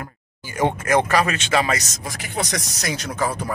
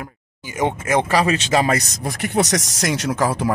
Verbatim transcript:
é o, é o carro, ele te dá mais... O que, que você sente no carro automático?